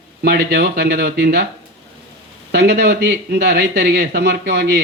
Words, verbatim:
ಮಾಡಿದ್ದೆವು ಸಂಘದ ವತಿಯಿಂದ. ಸಂಘದ ವತಿಯಿಂದ ರೈತರಿಗೆ ಸಮರ್ಪಕವಾಗಿ